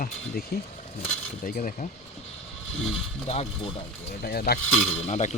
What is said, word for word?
দেখি ডাইকা দেখা ডাকবো ডাকবো এটা ডাকতেই হবে, না ডাকলে